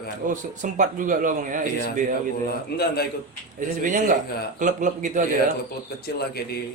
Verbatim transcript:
kan. Oh sempat juga lo abang ya S S B iya, ya gitu ya. Enggak enggak ikut S S B-nya enggak? Klub-klub gitu aja iya, ya. Klub-klub kecil lah kayak di